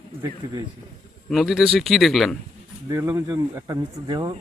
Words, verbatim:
দেখতে পেয়েছি। নদীতে এসে কি দেখলেন? দেখলাম যে একটা মৃতদেহ